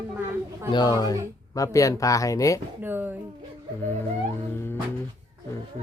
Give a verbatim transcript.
มาโดยมาเปลี่ยนผ้าให้นี้โดยอืม